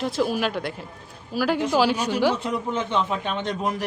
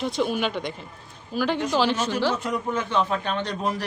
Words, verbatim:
হচ্ছে উন্নাটা দেখেন, উন্নাটা কিন্তু অনেক সুন্দর। বছর উপলক্ষে অফারটা আমাদের বন্ধ